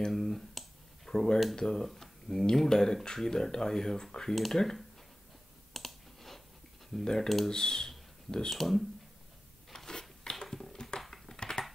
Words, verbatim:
and provide the new directory that I have created. That is this one.